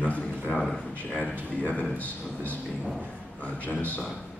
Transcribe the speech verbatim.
nothing about it, which added to the evidence of this being uh, genocide.